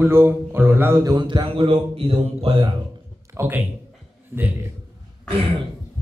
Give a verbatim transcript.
o los lados de un triángulo y de un cuadrado. Ok, dele.